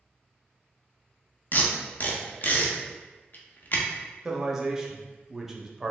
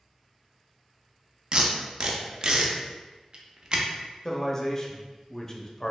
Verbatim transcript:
civilization, which is part